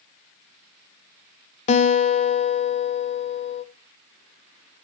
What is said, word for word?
(no speech)